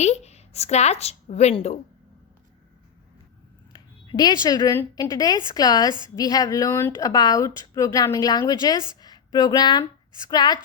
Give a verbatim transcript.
scratch window. Dear children, in today's class we have learned about programming languages, program, scratch